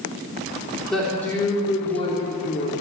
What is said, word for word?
that do good work for you.